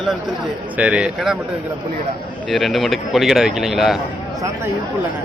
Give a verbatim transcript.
சரி, கிடா மட்டும் வைக்கல, புலிகடா. இது ரெண்டு மட்டும் புலிகடா வைக்கலீங்களா? சாத்தா இருப்பு இல்லைங்க.